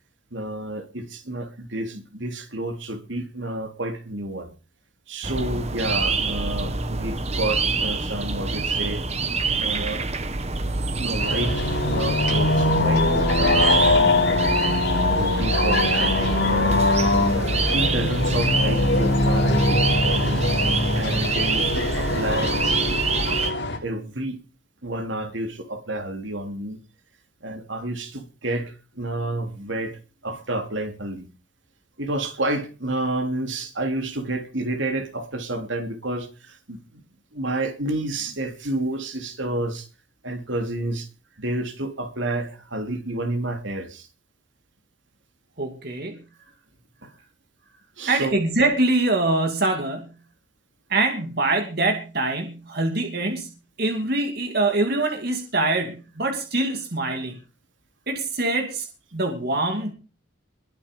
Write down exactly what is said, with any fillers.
Uh, it's uh, this this clothes should be uh, quite new one. So yeah, uh, we got uh, some what you say, uh, no white uh, clothes, white kurta, and the t-shirt, and uh, three dozens of white kurta and t-shirt, and they used to apply every one hour. They used to apply haldi on me, and I used to get uh, wet after applying haldi. It was quite uh, means I used to get irritated after some time because my niece, nephews, sisters, and cousins, they used to apply haldi even in my hairs. Okay. And So exactly, uh, Sagar. And by that time, Haldi ends. Every uh, everyone is tired, but still smiling. It sets the warm